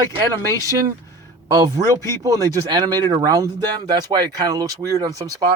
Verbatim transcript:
like animation of real people and they just animated around them. That's why it kind of looks weird on some spots.